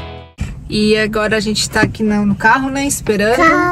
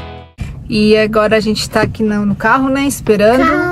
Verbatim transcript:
E agora a gente tá aqui no carro, né, esperando.